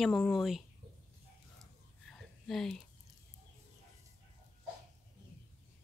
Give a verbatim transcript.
nha mọi người. Đây.